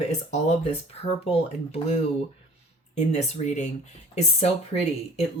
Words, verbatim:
is all of this purple and blue in this reading is so pretty. It